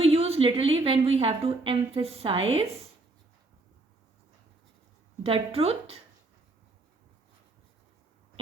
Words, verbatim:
We use literally when we have to emphasize the truth